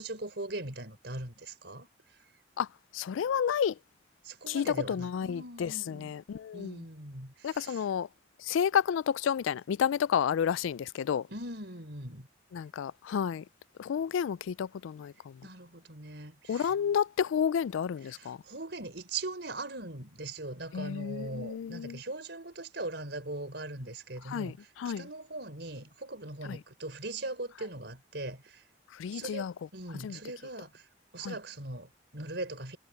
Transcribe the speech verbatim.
地方方言みたいのってあるんですか？あ、それはない、聞いたことないですね。うん、なんかその性格の特徴みたいな見た目とかはあるらしいんですけど、うん、なんかはい方言を聞いたことないかも。なるほどね。オランダって方言ってあるんですか？方言ね、一応ねあるんですよ。なんかあのなんだっけ、標準語としてはオランダ語があるんですけれども、はいはい、北の方に北部の方に行くとフリジア語っていうのがあって、はい、フリジア語、うん、初めて聞いた。それがおそらくそのノルウェーとかフィン